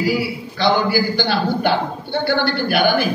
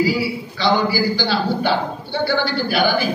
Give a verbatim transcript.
Jadi kalau dia di tengah hutan, itu kan karena di penjara nih.